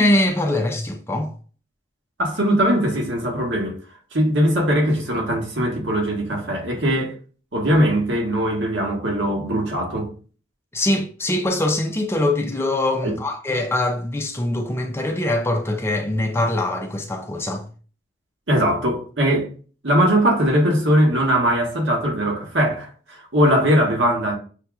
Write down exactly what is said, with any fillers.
Ne parleresti un po'? Assolutamente sì, senza problemi. Ci- devi sapere che ci sono tantissime tipologie di caffè e che ovviamente noi beviamo quello bruciato. Sì, sì, questo l'ho sentito e l'ho vi- l'ho- ho anche eh, visto un documentario di Report che ne parlava di questa cosa. Esatto, e la maggior parte delle persone non ha mai assaggiato il vero caffè o la vera bevanda